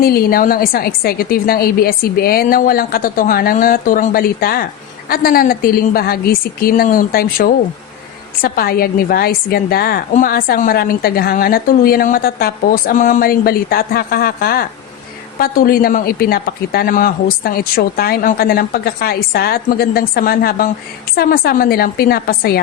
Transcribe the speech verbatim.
Nilinaw ng isang executive ng A B S C B N na walang katotohanan na naturang balita at nananatiling bahagi si Kim ng noontime show. Sa pahayag ni Vice Ganda, umaasa ang maraming tagahanga na tuluyan ng matatapos ang mga maling balita at haka-haka. Patuloy namang ipinapakita ng mga host ng It's Showtime ang kanilang pagkakaisa at magandang samahan habang sama-sama nilang pinapasaya